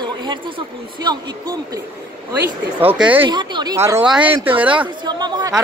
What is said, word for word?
ejerce su función y cumple. ¿Oíste? Ok. Fíjate ahorita. A robar gente, ¿verdad? Vamos a